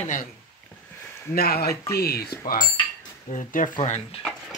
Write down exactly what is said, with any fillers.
And not like these, but they're different.